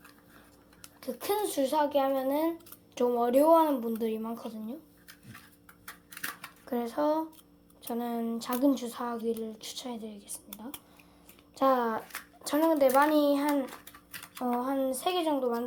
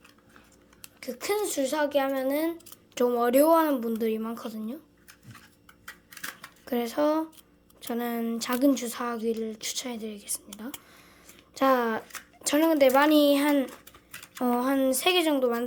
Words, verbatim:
그 큰 주사기 하면은 좀 어려워하는 분들이 많거든요. 그래서 저는 작은 주사기를 추천해드리겠습니다. 자, 저는 근데 많이 한 어, 한 세 개 정도 만